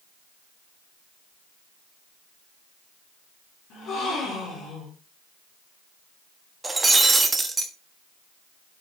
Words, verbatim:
(no speech)